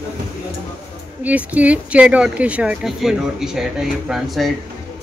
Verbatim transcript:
ये इसकी J dot की शर्ट है, जे डॉट की शर्ट है। ये फ्रंट साइड